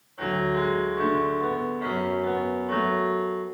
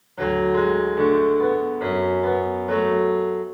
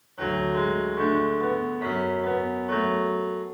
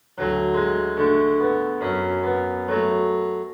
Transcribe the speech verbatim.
(no speech)